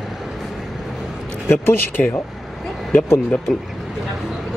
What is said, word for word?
몇 분씩 해요? 네? 몇 분, 몇 분?